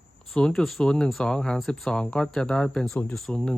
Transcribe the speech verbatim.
ศูนย์จุดศูนย์หนึ่งสอง หารสิบสองก็จะได้เป็น ศูนย์จุดศูนย์หนึ่ง